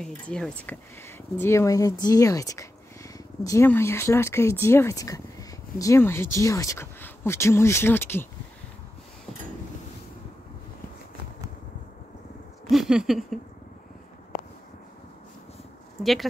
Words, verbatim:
Девочка, где моя девочка? Где моя сладкая девочка? Где моя девочка? Ой, где мои сладкие? Где красавица?